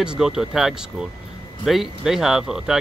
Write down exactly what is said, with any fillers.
Kids go to a tag school. They, they have a tag